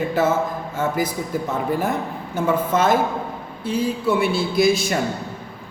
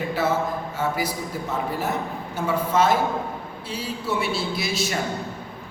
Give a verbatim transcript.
এটা প্লেস করতে পারবে না। নাম্বার ফাইভ, ই কমিউনিকেশন।